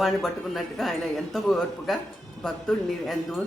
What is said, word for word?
వాడిని పట్టుకున్నట్టుగా ఆయన ఎంతో ఓర్పుగా భక్తుడిని ఎందు